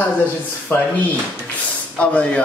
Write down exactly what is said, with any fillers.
That's just funny. Oh my god.